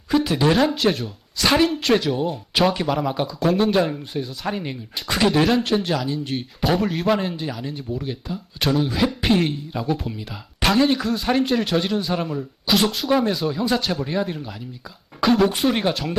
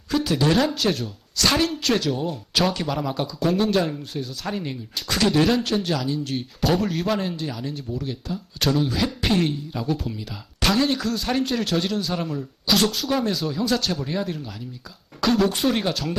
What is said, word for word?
그때 내란죄죠. 살인죄죠. 정확히 말하면 아까 그 공공장소에서 살인행위. 그게 내란죄인지 아닌지 법을 위반했는지 아닌지 모르겠다. 저는 회피라고 봅니다. 당연히 그 살인죄를 저지른 사람을 구속 수감해서 형사처벌해야 되는 거 아닙니까? 그 목소리가 정당